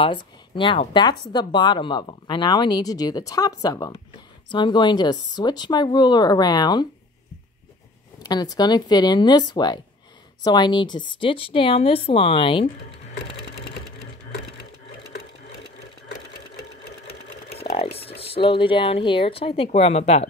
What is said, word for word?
Now, that's the bottom of them. And now I need to do the tops of them. So I'm going to switch my ruler around, and it's going to fit in this way. So I need to stitch down this line. So I just slowly down here to I think where I'm about